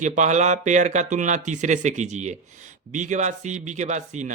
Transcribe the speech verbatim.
कि पहला पेयर का तुलना तीसरे से कीजिए। बी के बाद सी, बी के बाद सी